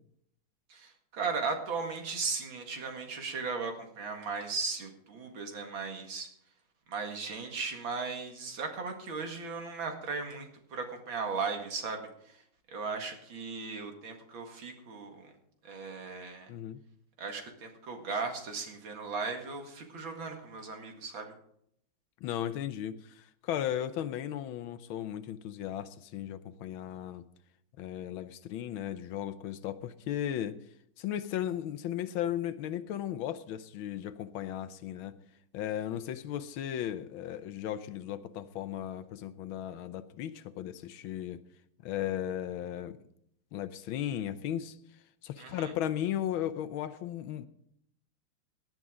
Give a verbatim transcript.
Cara, atualmente sim. Antigamente eu chegava a acompanhar mais YouTubers, né? Mais, mais gente, mas acaba que hoje eu não me atraio muito por acompanhar live, sabe? Eu acho que o tempo que eu fico. é, Uhum. Acho que o tempo que eu gasto, assim, vendo live, eu fico jogando com meus amigos, sabe? Não, entendi. Cara, eu também não, não sou muito entusiasta, assim, de acompanhar é, live stream, né, de jogos, coisas e tal, porque, sendo bem sincero, sendo bem sincero, não é nem porque eu não gosto de, ass- de, de acompanhar, assim, né. É, eu não sei se você é, já utilizou a plataforma, por exemplo, da, da Twitch para poder assistir é, live stream, afins. Só que, cara, Uhum. pra mim, eu, eu, eu acho um, um